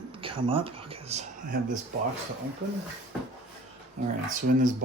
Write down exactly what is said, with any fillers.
come up because I have this box to open. All right, so in this